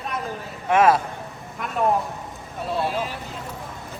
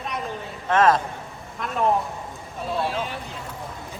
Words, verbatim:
ได้เลยอ่าพันลองพันลอง